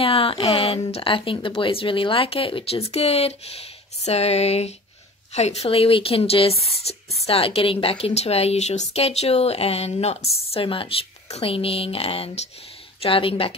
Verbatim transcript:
now, and I think the boys really like it, which is good. So hopefully we can just start getting back into our usual schedule and not so much cleaning and driving back